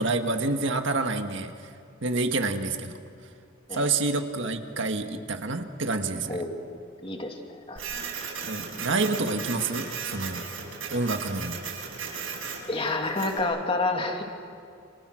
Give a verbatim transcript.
ライブは全然当たらないんで、全然行けないんですけど、サウシードッグはいっかい行ったかなって感じですね。いいですね。うん、ライブとか行きます？その音楽の。いやー、なかなか当たらない。